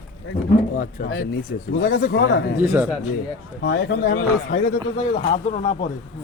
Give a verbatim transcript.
ও আচ্ছা আচ্ছা নিচে বোঝা গেছে খোলা না জি স্যার জি হ্যাঁ এখন এখন সাইডে তো হাত ধরো না পড়ে